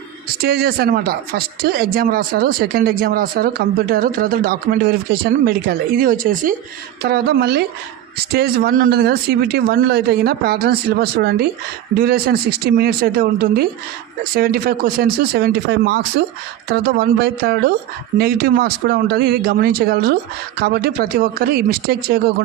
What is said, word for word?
Stages అనమాట. First exam రాస్తారు, second exam రాస్తారు, కంప్యూటర్, తర్వాత డాక్యుమెంట్ వెరిఫికేషన్, మెడికల్. ఇది వచ్చేసి తర్వాత మళ్ళీ స్టేజ్ వన్ ఉంటుంది కదా, సిబిటీ వన్లో అయితే అయిన ప్యాటర్న్ సిలబస్ చూడండి. డ్యూరేషన్ సిక్స్టీ మినిట్స్ అయితే ఉంటుంది. Seventy five questions, seventy five marks, తర్వాత one by third negative marks కూడా ఉంటుంది. ఇది గమనించగలరు. కాబట్టి ప్రతి ఒక్కరు ఈ మిస్టేక్ చేయకుండా